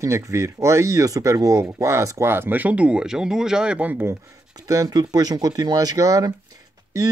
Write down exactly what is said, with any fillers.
tinha que vir. Olha aí o Super Golo, quase, quase, mas são duas, são duas já é bom, bom. Portanto, depois vão continuar a jogar.